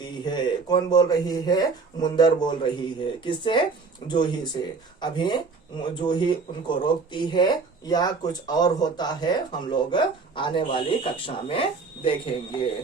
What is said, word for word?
है। कौन बोल रही है? मुंदर बोल रही है। किससे? जूही से। अभी जूही उनको रोकती है या कुछ और होता है, हम लोग आने वाली कक्षा में देखेंगे।